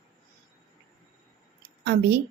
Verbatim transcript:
अभी